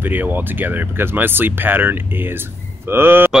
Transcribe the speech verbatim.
video altogether because my sleep pattern is fucked.